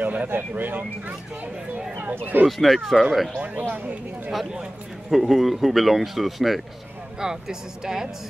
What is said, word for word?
They had that breeding. Whose snakes are they? Who, who, who belongs to the snakes? Oh, this is Dad's.